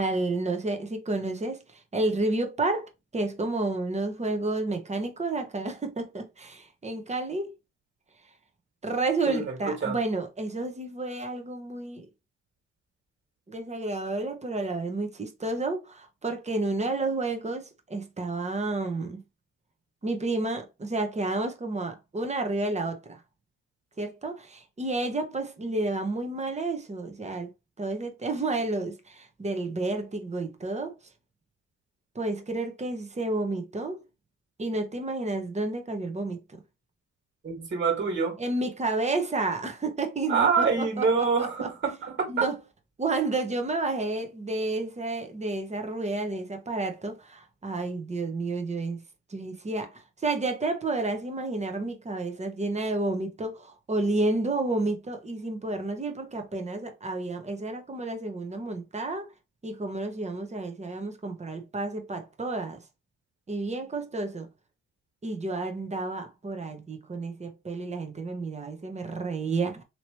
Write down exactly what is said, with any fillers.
al, no sé si conoces el Review Park, que es como unos juegos mecánicos acá en Cali. Sí, lo he Resulta, escuchado. bueno, eso sí fue algo muy desagradable, pero a la vez muy chistoso, porque en uno de los juegos estaba mm, mi prima, o sea, quedábamos como a- una arriba de la otra, ¿cierto? Y ella pues le va muy mal eso, o sea, todo ese tema de los, del vértigo y todo. ¿Puedes creer que se vomitó? Y no te imaginas dónde cayó el vómito. Encima tuyo. En mi cabeza. Ay, ¡Ay, no! no! No. Cuando yo me bajé de esa, de esa rueda, de ese aparato, ay, Dios mío, yo, es- yo decía, o sea, ya te podrás imaginar mi cabeza llena de vómito, oliendo a vómito y sin podernos ir porque apenas había, esa era como la segunda montada y cómo nos íbamos a ver si habíamos comprado el pase para todas y bien costoso. Y yo andaba por allí con ese pelo y la gente me miraba y se me reía.